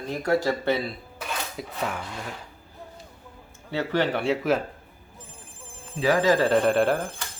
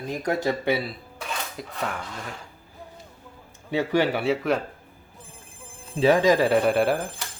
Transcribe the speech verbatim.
อันนี้ก็จะเป็น เอ็กซ์ สาม นะฮะเรียกเพื่อนก่อนเรียกเพื่อนเดี๋ยวเดี๋ยวเดี๋ยวเดี๋ยว